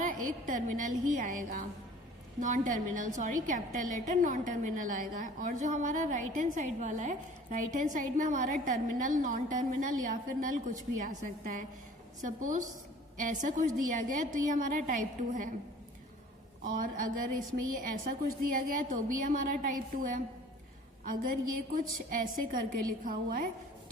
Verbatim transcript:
एक टर्मिनल ही आएगा, non terminal, sorry capital letter non terminal आएगा। और जो हमारा राइट हैंड साइड वाला है, राइट हैंड साइड में हमारा टर्मिनल, नॉन टर्मिनल या फिर नल कुछ भी आ सकता है। सपोज ऐसा कुछ दिया गया तो ये हमारा टाइप टू है, और अगर इसमें ये ऐसा कुछ दिया गया तो भी हमारा टाइप टू है। अगर ये कुछ ऐसे करके लिखा हुआ है